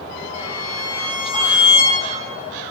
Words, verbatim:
(no speech)